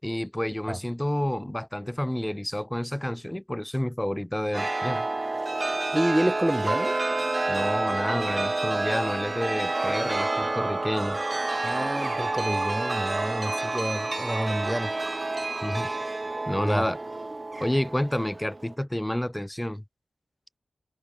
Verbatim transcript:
Y pues yo me Ah. siento bastante familiarizado con esa canción y por eso es mi favorita de él. Ya. ¿Y él es colombiano? No, nada, él es colombiano, él es de P R, él es puertorriqueño. Ah, puertorriqueño, no, así que era colombiano. Ujú. No, Ya. nada. Oye, y cuéntame, ¿qué artistas te llaman la atención?